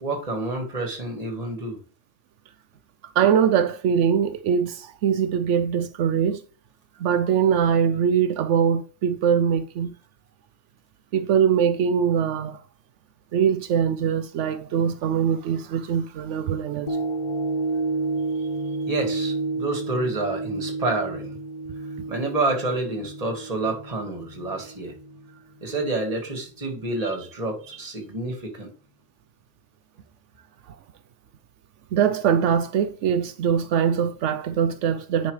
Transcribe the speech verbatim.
What can one person even do? I know that feeling. It's easy to get discouraged, but then I read about people making people making uh, real changes, like those communities switching to renewable energy. Yes, those stories are inspiring. My neighbor actually installed solar panels last year. They said their electricity bill has dropped significantly. That's fantastic. It's those kinds of practical steps that